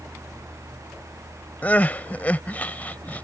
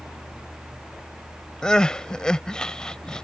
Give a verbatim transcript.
(no speech)